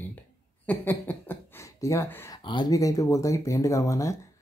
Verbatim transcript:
Paint ठीक है ना। आज भी कहीं पे बोलता है कि पेंट करवाना है